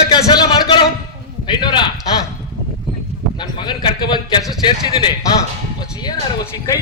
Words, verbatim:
ಕೆಲಸ ಎಲ್ಲ ಮಾಡ್ಕೊಳ್ಳೋ ಐನೂರ ನನ್ನ ಮಗನ್ ಕರ್ಕೊಂಡ್ಬಂದು ಕೆಲಸ ಸೇರ್ಸಿದೀನಿ ಏನಾರ ಕೈ